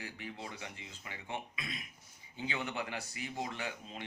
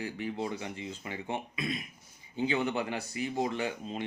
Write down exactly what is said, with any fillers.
B போர்டுக்கு அஞ்சு use பண்ணியிருக்கோம். இங்கே வந்து பார்த்தீங்கன்னா சி போர்டில் மூணு